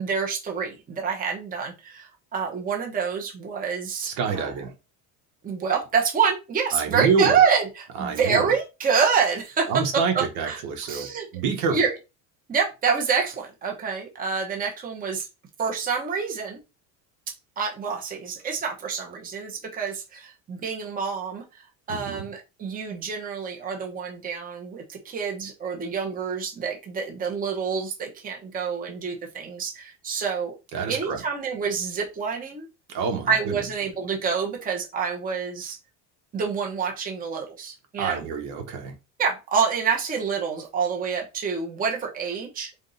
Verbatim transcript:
there's three that I hadn't done. Uh, one of those was skydiving. Well, that's one. Yes, I very good. It. I very good. I'm psychic, actually, so be careful. You're, yeah, that was excellent. Okay. Uh, the next one was, for some reason, I, well, I see, it's, it's not for some reason. It's because being a mom, um, you generally are the one down with the kids or the youngers, that the, the littles that can't go and do the things. So anytime correct. There was zip lining, oh my I goodness. wasn't able to go because I was the one watching the littles. You know? I hear you. Okay. Yeah. All, and I say littles all the way up to whatever age.